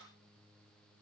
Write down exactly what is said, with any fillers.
(no speech)